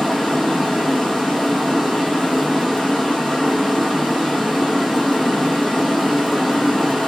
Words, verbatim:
(no speech)